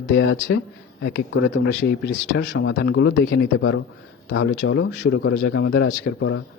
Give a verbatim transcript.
দেয়া আছে, এক এক করে তোমরা সেই পৃষ্ঠার সমাধানগুলো দেখে নিতে পারো। তাহলে চলো শুরু করা যাক আমাদের আজকের পড়া।